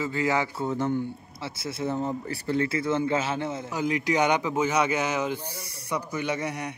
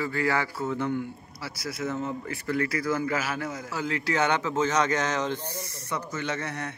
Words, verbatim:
भी आग को एकदम अच्छे से हम अब इस पे लिट्टी तुरंत गढ़ाने वाले हैं और लिट्टी आरा पे बोझा आ गया है और सब कुछ लगे हैं